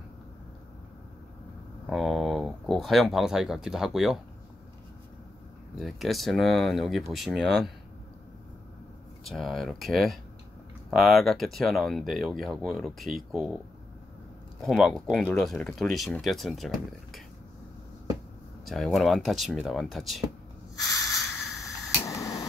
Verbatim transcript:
어, 그 하형 방사기 같기도 하고요. 이제 가스는 여기 보시면 자 이렇게 빨갛게 튀어나오는데 여기하고 이렇게 있고 홈하고 꼭 눌러서 이렇게 돌리시면 가스는 들어갑니다. 이렇게. 자, 이거는 완타치입니다. 완타치.